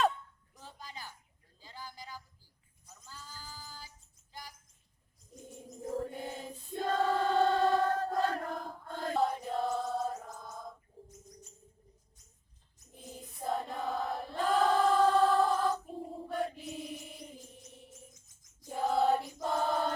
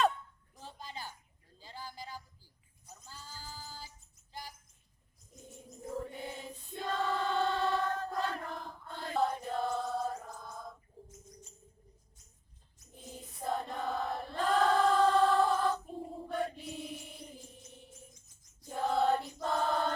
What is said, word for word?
kepada bendera merah putih. Hormat. Indonesia tanah air darahku, di sanalah aku berdiri jadi